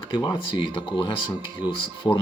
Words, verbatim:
активації таку легесеньку форму